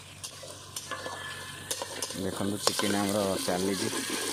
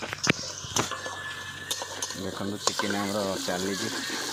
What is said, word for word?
देखो चिकेन आमर चली